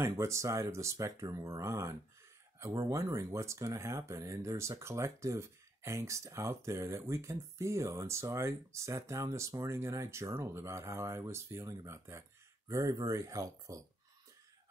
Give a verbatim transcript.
what side of the spectrum we're on, we're wondering what's going to happen. And there's a collective angst out there that we can feel. And so I sat down this morning and I journaled about how I was feeling about that. Very, very helpful.